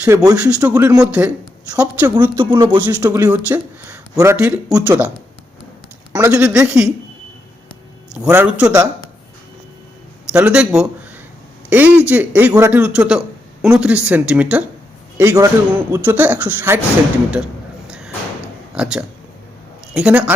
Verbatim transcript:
সেই বৈশিষ্ট্যগুলির মধ্যে সবচেয়ে গুরুত্বপূর্ণ বৈশিষ্ট্যগুলি হচ্ছে ঘোড়াটির উচ্চতা। আমরা যদি দেখি ঘোড়ার উচ্চতা, তাহলে দেখব এই যে এই ঘোড়াটির উচ্চতা উনত্রিশ সেন্টিমিটার, এই ঘোড়াটির উচ্চতা একশো ষাট সেন্টিমিটার। আচ্ছা, এখানে